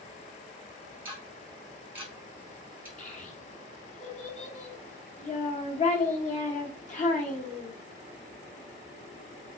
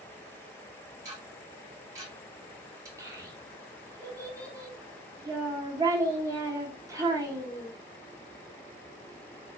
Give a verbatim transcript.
You're running out of time.